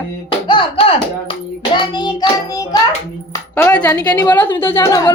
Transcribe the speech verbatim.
জানি কানি কা বাবা জানি কানি বলো, তুমি তো জানো।